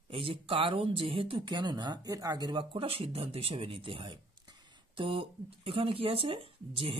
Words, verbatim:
এই যে কারণ যেহেতু কেননা এর আগের বাক্যটা সিদ্ধান্ত হিসেবে নিতে হয়। তো এখানে কি আছে, যেহেতু